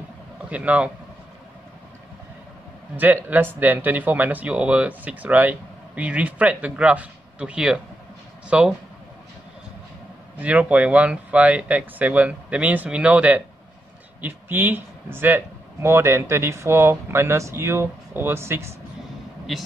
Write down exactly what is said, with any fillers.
Okay, now z less than twenty-four minus u over six, right? We refract the graph to here. So zero point one five x seven. That means we know that if p z more than twenty-four minus u over six is